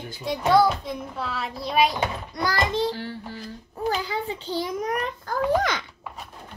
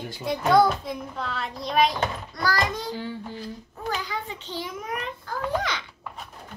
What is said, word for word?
It's the dolphin body, right, Mommy? Mm-hmm. Oh, it has a camera? Oh, yeah.